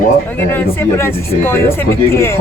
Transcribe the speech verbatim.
여기는 샌프란시스코 요세미티에